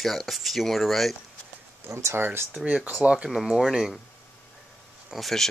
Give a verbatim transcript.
got a few more to write. I'm tired. It's three o'clock in the morning. I'll finish it.